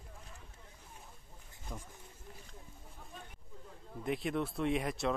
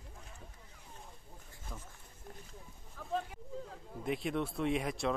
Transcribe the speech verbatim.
देखिए दोस्तों, ये है चौरस